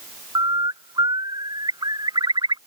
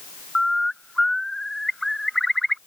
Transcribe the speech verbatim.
(no speech)